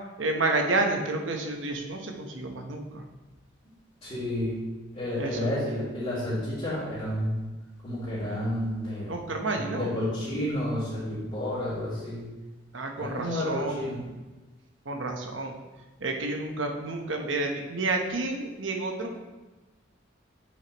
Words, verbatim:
eh, Magallanes, creo que ese disco no se consiguió más nunca. Sí, eh, te iba a Eso. decir, eh, las salchichas eran como que eran de, Oscar Mayer, de ¿no? cochino, servipor, algo así. Ah, con Era como de razón, cochino. con razón. Es que yo nunca, nunca, mira, ni, ni aquí ni en otro